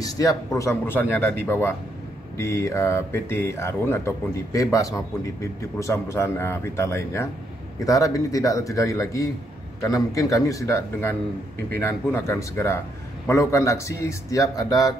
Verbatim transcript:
Setiap perusahaan-perusahaan yang ada di bawah di uh, P T Arun ataupun di Bebas maupun di, di perusahaan-perusahaan uh, vital lainnya, kita harap ini tidak terjadi lagi, karena mungkin kami sudah dengan pimpinan pun akan segera melakukan aksi setiap ada